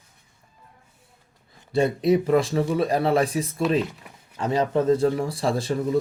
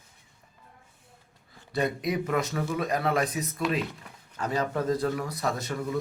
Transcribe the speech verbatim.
যাক, এই প্রশ্নগুলো অ্যানালাইসিস করে আমি আপনাদের জন্য সাজেশনগুলো